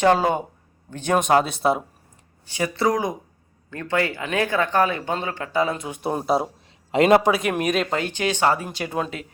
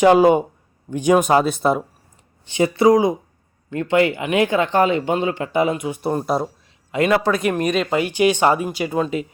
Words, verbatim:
విషయాల్లో విజయం సాధిస్తారు. శత్రువులు మీపై అనేక రకాల ఇబ్బందులు పెట్టాలని చూస్తూ ఉంటారు. అయినప్పటికీ మీరే పై చేయి సాధించేటువంటి